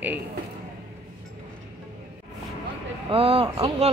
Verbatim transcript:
Eight. Uh, I'm gonna